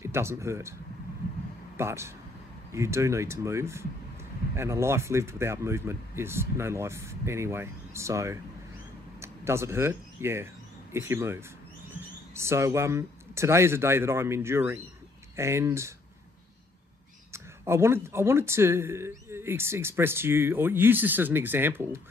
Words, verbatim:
it doesn't hurt. But you do need to move, and a life lived without movement is no life anyway. So does it hurt? Yeah, if you move. So um, today is a day that I'm enduring, and I wanted I wanted to ex express to you, or use this as an example